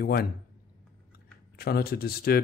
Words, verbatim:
One. Try not to disturb